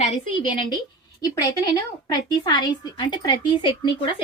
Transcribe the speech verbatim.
సారీస్ ఇవేనండి. ఇప్పుడైతే నేను ప్రతి సారీస్ అంటే ప్రతి సెట్ ని కూడా